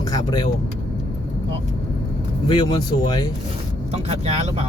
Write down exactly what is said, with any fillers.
ขับเร็วเพราะวิวมันสวยต้องขับช้าหรือเปล่า